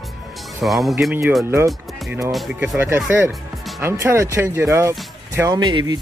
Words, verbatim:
So I'm giving you a look, you know, because like I said, I'm trying to change it up. Tell me if you